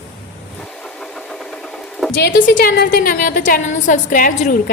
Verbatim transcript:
ਜੇ ਤੁਸੀਂ ਚੈਨਲ ਤੇ ਨਵੇਂ ਹੋ ਤਾਂ ਚੈਨਲ ਨੂੰ ਸਬਸਕ੍ਰਾਈਬ ਜ਼ਰੂਰ ਕਰ